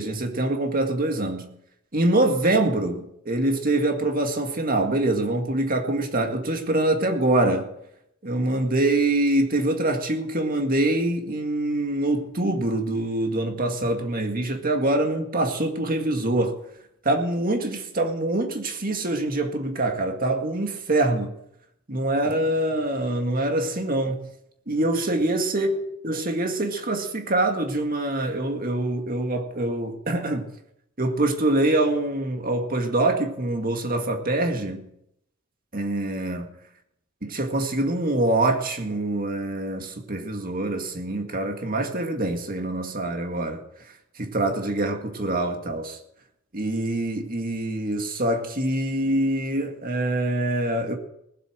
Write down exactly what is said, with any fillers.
Em setembro completa dois anos. Em novembro, ele teve a aprovação final. Beleza, vamos publicar como está. Eu estou esperando até agora. Eu mandei... Teve outro artigo que eu mandei em outubro do, do ano passado para uma revista. Até agora não passou por revisor. Tá muito, tá muito difícil hoje em dia publicar, cara. Tá um inferno. Não era, não era assim, não. E eu cheguei a ser... Eu cheguei a ser desclassificado de uma... Eu, eu, eu, eu, eu postulei a um, ao pós-doc com o bolsa da FAPERJ é, e tinha conseguido um ótimo é, supervisor, assim, o cara que mais tem evidência aí na nossa área agora, que trata de guerra cultural e tal. E, e, só que... É, eu,